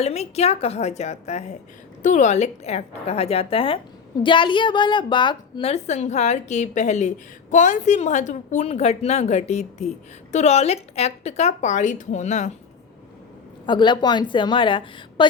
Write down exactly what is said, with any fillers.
में क्या कहा जाता है? तो रॉलेट एक्ट कहा जाता है। जालियांवाला बाग नरसंहार के पहले कौन सी महत्वपूर्ण घटना घटित थी? तो रॉलेट एक्ट का पारित होना। अगला पॉइंट से हमारा